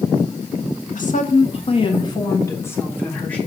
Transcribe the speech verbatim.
A sudden plan formed itself in her